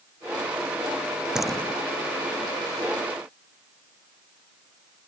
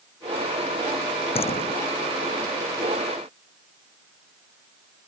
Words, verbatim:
(no speech)